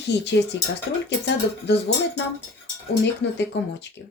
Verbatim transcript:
В чистій каструльці це дозволить нам уникнути комочків.